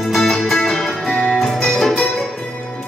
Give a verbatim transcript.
(no speech)